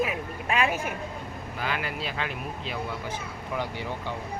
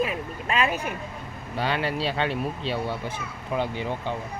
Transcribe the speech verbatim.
બીજી બા આવે છે ને બા ને ત્યાં ખાલી મૂકી આવવા પછી થોડાક દી રોકાવા